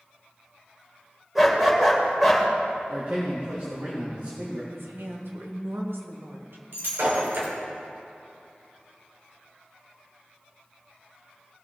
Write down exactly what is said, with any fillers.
D'Artagnan placed the ring on his finger. His hands were enormously large.